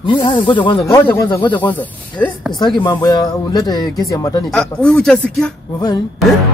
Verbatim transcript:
Ni haya ngoja kwanza, ngoja kwanza, ngoja kwanza. Eh? Sitaki mambo ya ulete kesi ya maternity hapa. Wewe uchasikia? Umefanya nini? Eh?